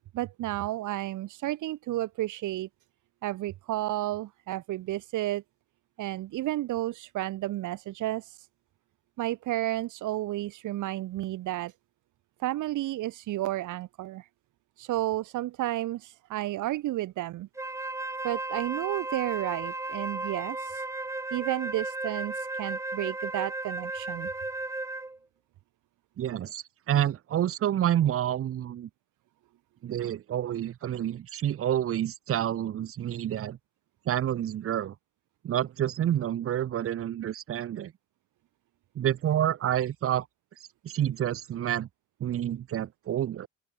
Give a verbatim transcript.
But now I'm starting to appreciate every call, every visit, and even those random messages. My parents always remind me that family is your anchor. So sometimes I argue with them, but I know they're right. And yes, even distance can't break that connection. Yes. And also my mom, they always, I mean, she always tells me that families grow, not just in number, but in understanding. Before I thought she just meant we get older.